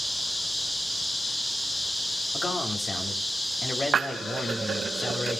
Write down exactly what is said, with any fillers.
A gong sounded, and a red light warned me of acceleration.